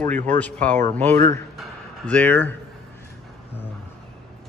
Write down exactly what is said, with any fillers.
forty horsepower motor there.